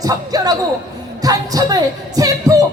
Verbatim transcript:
적결하고 간첩을 체포